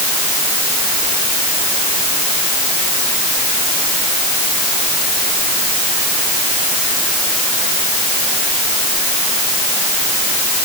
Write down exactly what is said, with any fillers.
(no speech)